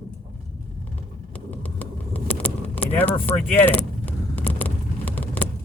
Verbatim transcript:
You never forget it.